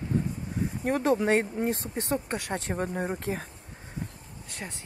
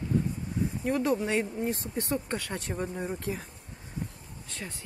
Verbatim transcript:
Неудобно, и несу песок кошачий в одной руке. Сейчас